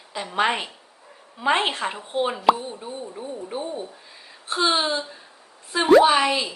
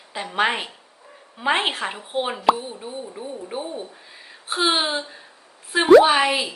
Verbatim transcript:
แต่ไม่ไม่ค่ะทุกคนดูดูดูดูคือซึมไว